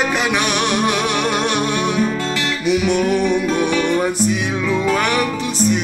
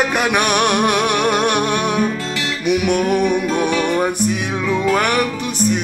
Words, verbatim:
kana mumongo wansilu wantusi